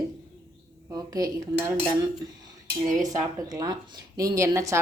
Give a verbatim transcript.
Okay, இருந்தாலும் ton. இதவே சாப்பிட்டுக்கலாம். நீங்கள் என்ன சாப்பிட்டு